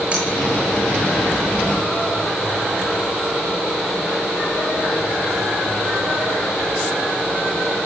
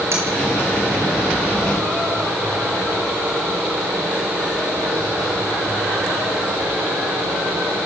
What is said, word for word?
(no speech)